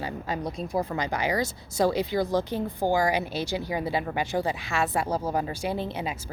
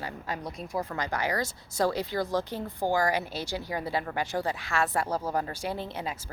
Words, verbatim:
I'm, I'm looking for for my buyers. So if you're looking for an agent here in the Denver Metro that has that level of understanding and expertise,